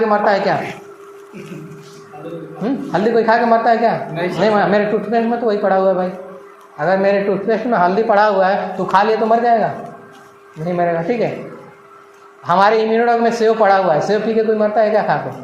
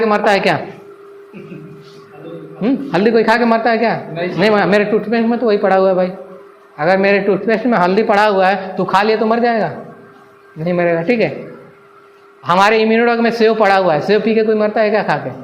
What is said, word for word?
मरता है क्या? हल्दी कोई खा के मरता है क्या? नहीं, नहीं मेरे टूथपेस्ट में तो वही पड़ा हुआ है भाई। अगर मेरे टूथपेस्ट में हल्दी पड़ा हुआ है तो खा लिया तो मर जाएगा? नहीं मरेगा। ठीक है, हमारे इम्यूनिटी में सेव पड़ा हुआ है, सेव पी के कोई मरता है क्या खा के?